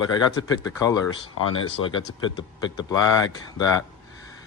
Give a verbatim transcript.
Like I got to pick the colors on it, so I got to pick the pick the black, that